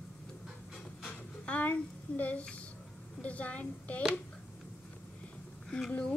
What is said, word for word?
and this design tape, glue,